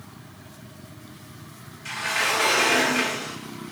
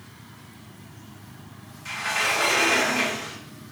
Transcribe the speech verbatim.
(no speech)